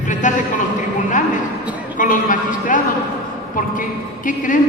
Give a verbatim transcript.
enfrentarse con los tribunales, con los magistrados, porque ¿qué creen?